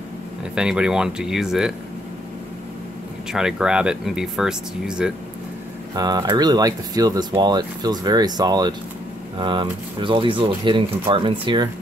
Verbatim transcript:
If anybody wanted to use it, you could try to grab it and be first to use it. Uh, I really like the feel of this wallet. It feels very solid. Um, there's all these little hidden compartments here